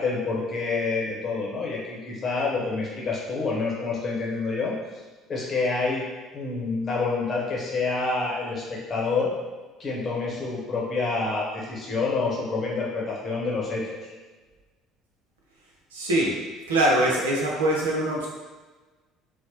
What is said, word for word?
el porqué de todo, ¿no? Y aquí quizá lo que me explicas tú, o al menos como lo estoy entendiendo yo, es que hay mm, una voluntad que sea el espectador quien tome su propia decisión o su propia interpretación de los hechos. Sí, claro, es, esa puede ser una opción.